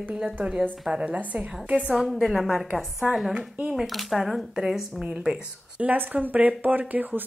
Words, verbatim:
depilatorias para las cejas que son de la marca Salon y me costaron tres mil pesos. Las compré porque justo